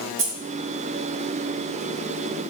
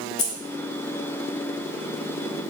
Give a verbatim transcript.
(no speech)